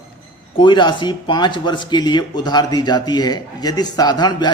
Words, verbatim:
कोई राशि पाँच वर्ष के लिए उधार दी जाती है। यदि साधारण ब्याज